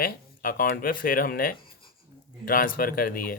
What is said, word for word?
Account में फिर हमने ट्रांसफ़र कर दी है।